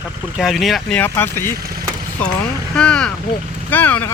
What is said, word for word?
ครับกุญแจอยู่นี่แหละนี่ครับภาษีสองห้าหกเก้านะครับ